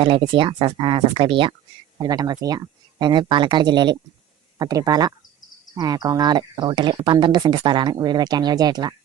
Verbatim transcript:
Like ചെയ്യുക, subscribe ചെയ്യുക, bell button press ചെയ്യുക. അതായത് പാലക്കാട് ജില്ലയിൽ പത്തിരിപ്പാല കോങ്ങാട് റൂട്ടിൽ പന്ത്രണ്ട് സെൻറ്റ് സ്ഥലമാണ് വീട് വയ്ക്കാൻ യോജ്യമായിട്ടുള്ള